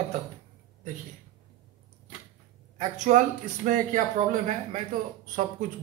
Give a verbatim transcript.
तक देखिए एक्चुअल इसमें क्या प्रॉब्लम है। मैं तो सब कुछ